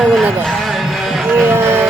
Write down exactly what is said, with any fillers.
Ano na ba?